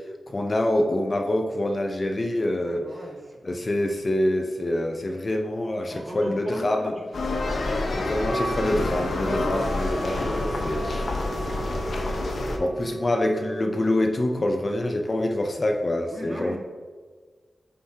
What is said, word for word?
qu'on a au, au Maroc ou en Algérie, euh, c'est c'est- c'est, euh, c'est vraiment à chaque fois le drame. C'est vraiment à chaque fois le drame, le drame, le drame. C'est- En plus, moi, avec le boulot et tout, quand je reviens, j'ai pas envie de voir ça, quoi. C'est genre,